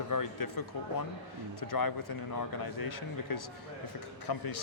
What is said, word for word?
a very difficult one mm. to drive within an organization, because if a company